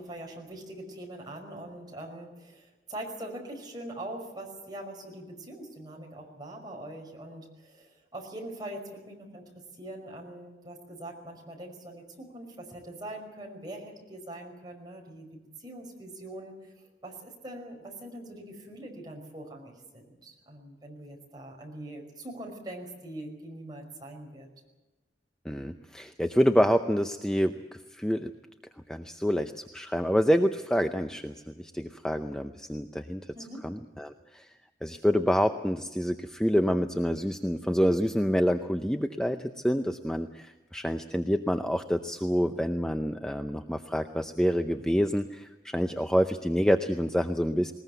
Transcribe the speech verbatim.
Fall ja schon wichtige Themen an und, ähm, zeigst da wirklich schön auf, was ja, was so die Beziehungsdynamik auch war bei euch. Und auf jeden Fall, jetzt würde mich noch interessieren, ähm, du hast gesagt, manchmal denkst du an die Zukunft, was hätte sein können, wer hättet ihr sein können, ne? Die die Beziehungsvision. Was ist denn was sind denn so die Gefühle, die dann vorrangig sind, ähm, wenn du jetzt da an die Zukunft denkst, die die niemals sein wird? Mhm. Ja, ich würde behaupten, dass die Gefühle gar nicht so leicht zu beschreiben, aber sehr gute Frage, dankeschön. Das ist 'ne wichtige Frage, um da 'n bisschen dahinter zu Mhm. kommen. Ähm, also, ich würde behaupten, dass diese Gefühle immer mit so 'ner süßen von so 'ner süßen Melancholie begleitet sind, dass man wahrscheinlich tendiert man auch dazu, wenn man, ähm, noch mal fragt: „Was wäre gewesen?“ Wahrscheinlich auch häufig die negativen Sachen so 'n bisschen